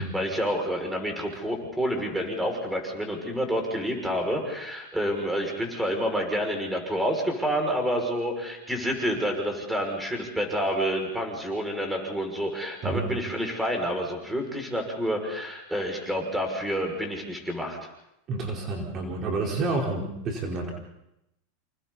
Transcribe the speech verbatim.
weil ich ja auch äh, in einer Metropole wie Berlin aufgewachsen bin und immer dort gelebt habe. Ähm, also ich bin zwar immer mal gerne in die Natur rausgefahren, aber so gesittet, also dass ich da ein schönes Bett habe, eine Pension in der Natur und so, damit bin Mhm. ich völlig fein. Aber so wirklich Natur, äh, ich glaube, dafür bin ich nicht gemacht. Interessant, na gut. Aber das ist ja auch ein bisschen nett.